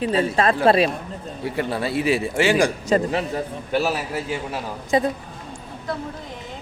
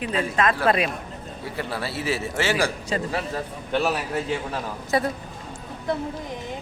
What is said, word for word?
తాత్పర్యం ఇక్కడ ఇదేది ఏం కాదు పిల్లల్ని ఎంకరేజ్ చేయకుండా చదువు